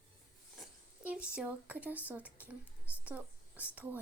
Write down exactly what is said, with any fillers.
И все, красотки, сто, стой.